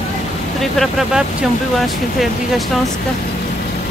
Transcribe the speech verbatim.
której praprababcią była święta Jadwiga Śląska.